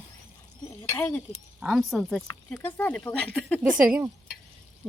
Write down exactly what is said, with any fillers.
काय ग ते आमचं ते कसं झालं बघा दुसरं घे